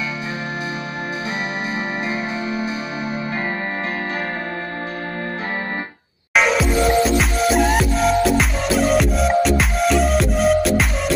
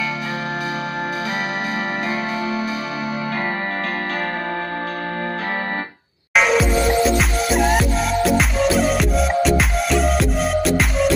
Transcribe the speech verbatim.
(no speech)